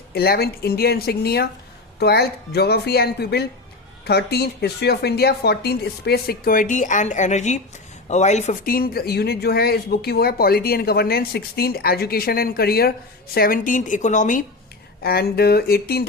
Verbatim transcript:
eleventh India insignia, twelfth Geography and People, thirteenth History of India, fourteenth Space Security and Energy, while fifteenth unit जो है इस book की वो है Polity and Governance, sixteenth Education and Career, seventeenth Economy, and eighteenth